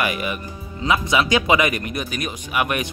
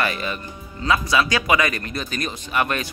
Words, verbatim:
phải uh, nắp gián tiếp qua đây để mình đưa tín hiệu a vê xuống.